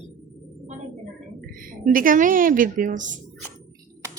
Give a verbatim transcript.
Hindi kami videos.